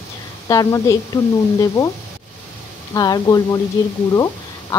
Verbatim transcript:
তার মধ্যে একটু নুন দেব আর গোলমরিচের গুঁড়ো